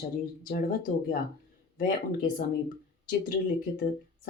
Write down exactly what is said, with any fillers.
शरीर जड़वत हो गया। वह उनके समीप चित्रलिखित